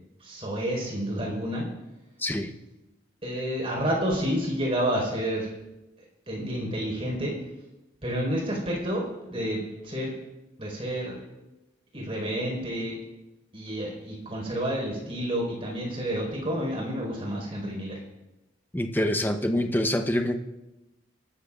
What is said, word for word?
soez sin duda alguna. Sí, Eh, a ratos sí, sí llegaba a ser eh, inteligente, pero en este aspecto de ser, de ser irreverente y, eh, y conservar el estilo y también ser erótico, a mí, a mí me gusta más Henry Miller. interesante, muy interesante. Yo creo